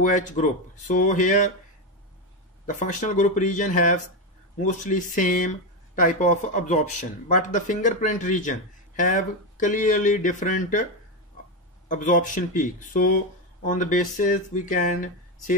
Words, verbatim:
OH group. So here the functional group region has mostly same type of absorption, but the fingerprint region have clearly different absorption peak. So on the basis we can say